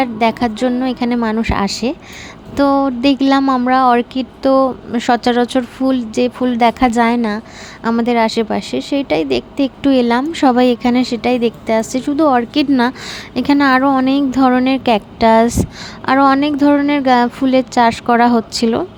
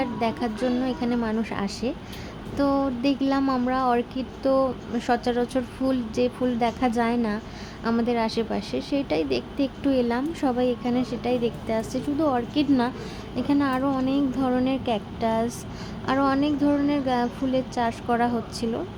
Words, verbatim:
দেখার জন্য এখানে মানুষ আসে। তো দেখলাম আমরা অর্কিড, তো সচরাচর ফুল যে ফুল দেখা যায় না আমাদের আশেপাশে, সেইটাই দেখতে একটু এলাম। সবাই এখানে সেটাই দেখতে আসছে। শুধু অর্কিড না, এখানে আরও অনেক ধরনের ক্যাকটাস, আরও অনেক ধরনের ফুলের চাষ করা হচ্ছিল।